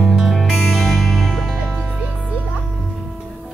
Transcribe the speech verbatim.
(no speech)